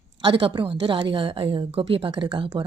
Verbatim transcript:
அதுக்கப்புறம் வந்து ராதிகா கோபியை பார்க்குறதுக்காக போகிறான்.